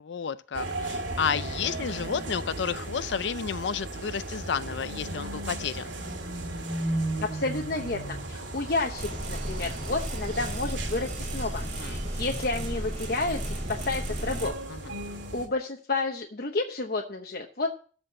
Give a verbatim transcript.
Вот как. А есть ли животные, у которых хвост со временем может вырасти заново, если он был потерян? Абсолютно верно. У ящериц, например, хвост иногда может вырасти снова, если они его теряют и спасают от врагов. Мгм. У большинства ж- других животных же хвост